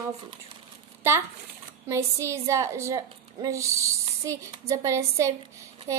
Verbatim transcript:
ao vídeo, tá? Mas se, já, mas se desaparecer